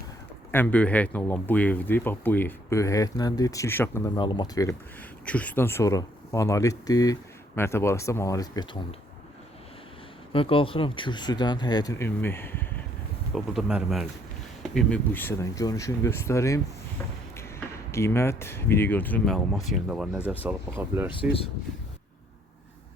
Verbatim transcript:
ən böyük həyətinə olan bu evdir. Bax, bu ev böyük həyətləndir. Tikiliş haqqında məlumat verim. Kürsüdən sonra monolitdir. Mərtəbə arasında monolit betondur. Və qalxıram kürsüdən həyətin ümumi. Bax, burada mərmərdir. Ümumi bu hissədən görünüşünü göstərim. Qiymət, video görüntünün məlumat yerində var. Nəzər salıb baxa bilərsiniz.